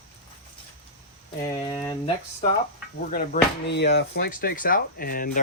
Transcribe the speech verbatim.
And next stop, we're going to bring the uh, flank steaks out and